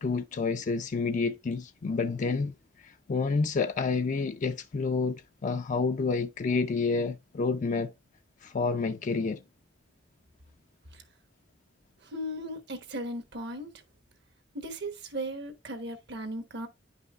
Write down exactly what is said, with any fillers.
two choices immediately. But then, once I we explored uh, how do I create a roadmap for my career. Hmm, excellent point. This is where career planning comes.